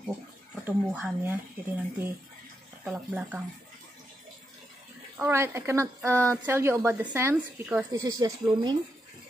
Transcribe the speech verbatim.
pertumbuhannya, jadi nanti bertolak belakang. Alright, I cannot uh, tell you about the scents because this is just blooming.